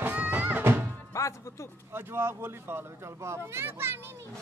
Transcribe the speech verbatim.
बस पुत्तू जवाब गोली पा लो चल बाप पानी नहीं